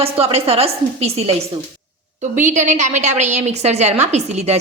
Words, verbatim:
વસ્તુ આપણે સરસ પીસી લઈશું. તો બીટ અને ટામેટા આપણે અહીંયા મિક્સર જારમાં પીસી લીધા છે.